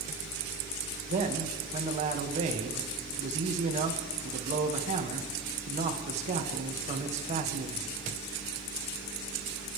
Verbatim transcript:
Then, when the lad obeyed, it was easy enough with a blow of a hammer to knock the scaffold from its fastenings.